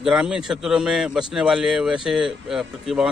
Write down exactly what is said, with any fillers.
ग्रामीण क्षेत्रों में बसने वाले वैसे प्रतिभावान